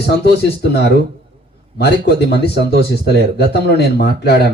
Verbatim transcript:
సంతోషిస్తున్నారు, మరికొద్ది మంది సంతోషిస్తలేరు. గతంలో నేను మాట్లాడాను,